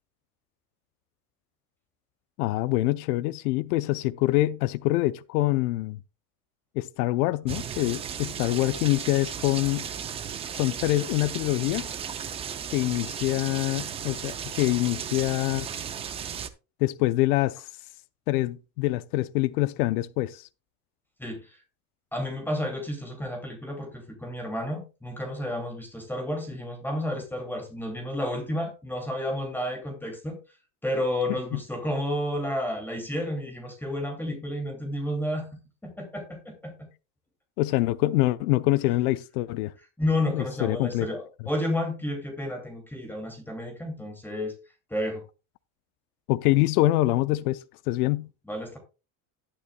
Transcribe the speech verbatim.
Ah, bueno, chévere, sí, pues así ocurre, así ocurre de hecho con Star Wars, ¿no? Que Star Wars inicia es con, son tres, una trilogía que inicia, o sea, que inicia después de las tres, de las tres películas que van después. Sí, a mí me pasó algo chistoso con esa película porque fui con mi hermano, nunca nos habíamos visto Star Wars y dijimos, vamos a ver Star Wars. Nos vimos la última, no sabíamos nada de contexto, pero nos gustó cómo la, la hicieron y dijimos, qué buena película y no entendimos nada. O sea, no, co- no, no conocieron la historia, No, no la historia conocíamos la completa. historia. Oye, Juan, qué, qué pena, tengo que ir a una cita médica, entonces te dejo. Ok, listo, bueno, hablamos después, que estés bien. Vale, hasta